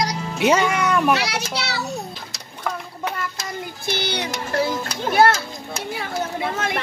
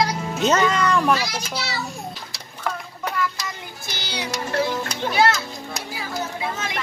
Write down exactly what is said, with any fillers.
Ya, malah kesana. Kalau keberatan licin. Ya, ini udah udah